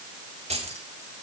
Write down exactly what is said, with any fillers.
(no speech)